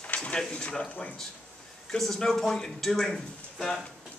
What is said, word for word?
to get you to that point. Because there's no point in doing that